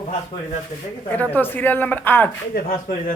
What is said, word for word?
ভাঁজ করে যাচ্ছে, দেখি তো। এটা তো সিরিয়াল নাম্বার আট, এই যে ভাঁজ করে যাচ্ছে।